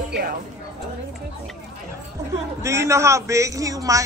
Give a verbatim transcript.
Yeah. Do you know how big he might